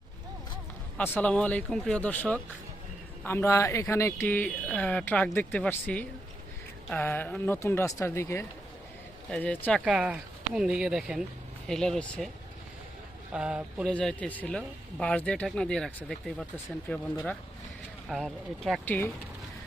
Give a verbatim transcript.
আসসালামু আলাইকুম প্রিয় দর্শক, আমরা এখানে একটি ট্রাক দেখতে পাচ্ছি নতুন রাস্তার দিকে। এই যে চাকা কোন দিকে দেখেন হেলে রয়েছে, পড়ে যাইতেছিল, বাঁশ দিয়ে ঠেকনা দিয়ে রাখছে, দেখতেই পাচ্ছেন প্রিয় বন্ধুরা। আর এই ট্রাকটি